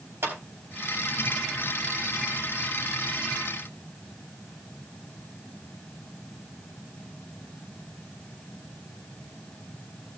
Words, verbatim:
(no speech)